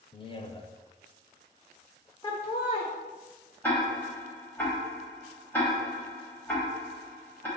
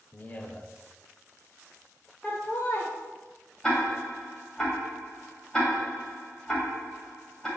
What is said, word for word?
Mierda.